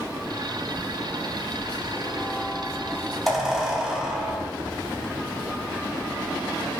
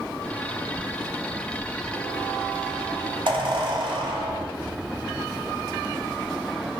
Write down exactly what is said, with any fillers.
(no speech)